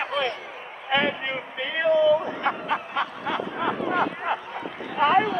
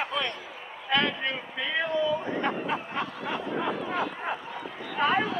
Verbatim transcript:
And you feel I